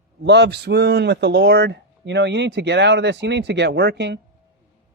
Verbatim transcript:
love swoon with the Lord. You know, you need to get out of this. You need to get working.